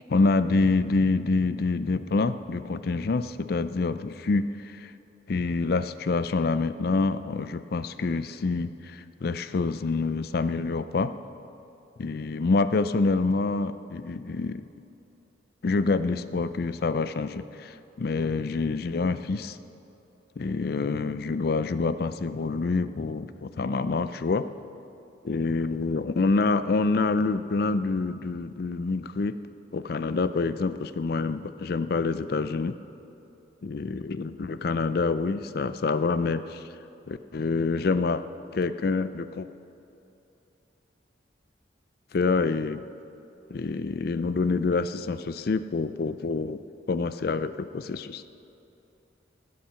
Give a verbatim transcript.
on a des, des, des, des, des plans de contingence, c'est-à-dire vu et la situation là maintenant, je pense que si les choses ne s'améliorent pas, et moi personnellement, et, et, je garde l'espoir que ça va changer. Mais j'ai un fils et euh, je dois je dois penser pour lui, pour, pour sa maman, tu vois. Et on a on a le plan de, de, de migrer au Canada, par exemple, parce que moi j'aime pas les États-Unis. Et le Canada, oui, ça ça va, mais euh, j'aimerais quelqu'un de faire et et nous donner de l'assistance aussi pour, pour, pour commencer avec le processus.